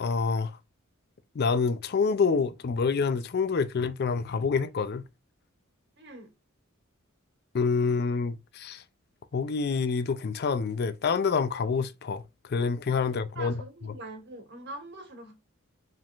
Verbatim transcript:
어, 나는 청도 좀 멀긴 한데 청도에 글램핑을 한번 가보긴 했거든. 응. 음, 거기도 괜찮았는데 다른 데도 한번 가보고 싶어. 글램핑 하는 데가 나 공원. 청도 말고 안 가본 곳으로